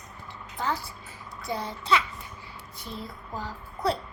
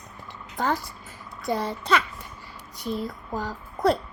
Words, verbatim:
Got the tap. 奇花卉。